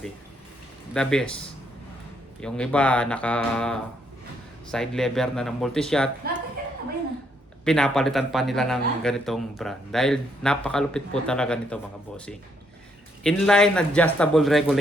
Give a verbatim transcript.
the best. Yung iba naka side lever na ng multi-shot, pinapalitan pa nila ng ganitong brand dahil napakalupit po talaga nito mga bossing. Inline adjustable regulator.